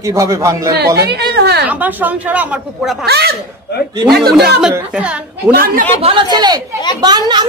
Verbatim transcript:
কিভাবে ভাঙলেন বলেন? আমার সংসার আমার পুরো ভাঙছে। উনি আমার ভালো ছেলে।